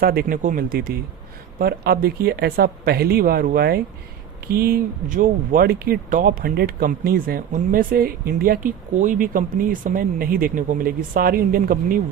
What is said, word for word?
देखने को मिलती थी। पर अब देखिए ऐसा पहली बार हुआ है कि जो वर्ल्ड की टॉप हंड्रेड कंपनीज़ हैं उनमें से इंडिया की कोई भी कंपनी इस समय नहीं देखने को मिलेगी। सारी इंडियन कंपनी